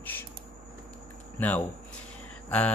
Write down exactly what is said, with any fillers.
Now, uh,